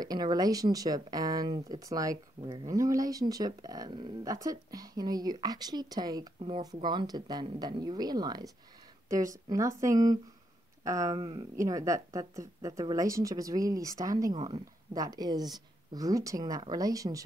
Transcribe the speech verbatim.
in a relationship and it's like, we're in a relationship and that's it. You know, you actually take more for granted than, than you realize. There's nothing, um, you know, that, that, the, that the relationship is really standing on, that is rooting that relationship.